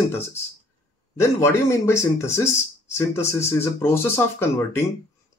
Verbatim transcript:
synthesis. Then what do you mean by synthesis? Synthesis is a process of converting